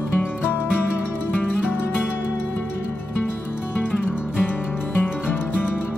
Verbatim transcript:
(no speech)